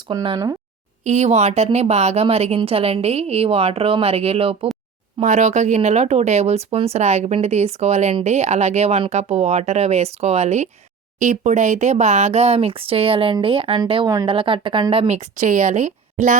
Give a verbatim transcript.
వేసుకున్నాను. ఈ వాటర్ని బాగా మరిగించాలండి. ఈ వాటర్ మరిగేలోపు మరొక గిన్నెలో టూ టేబుల్ స్పూన్స్ రాగిపిండి తీసుకోవాలండి. అలాగే వన్ కప్ వాటర్ వేసుకోవాలి. ఇప్పుడైతే బాగా మిక్స్ చేయాలండి. అంటే ఉండలు కట్టకుండా మిక్స్ చేయాలి. ఇలా